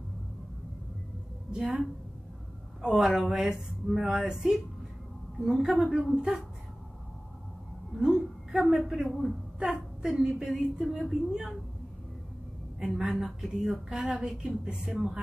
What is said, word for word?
¿Ya? O a la vez me va a decir, nunca me preguntaste, nunca me preguntaste ni pediste mi opinión. Hermanos queridos, cada vez que empecemos a